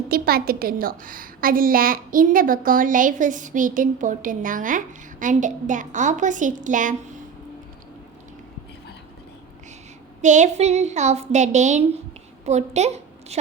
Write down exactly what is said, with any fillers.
பற்றி பார்த்துட்டு இருந்தோம். அதில் இந்த பக்கம் லைஃப் இஸ் ஸ்வீட்டுன்னு போட்டிருந்தாங்க. அண்ட் த ஆப்போசிட்டில் வேஃபில் ஆஃப் த டேன்னு போட்டு